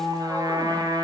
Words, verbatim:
(no speech)